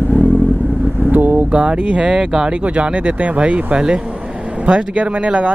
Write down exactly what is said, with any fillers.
तो गाड़ी है, गाड़ी को जाने देते हैं भाई। पहले फर्स्ट गियर मैंने लगा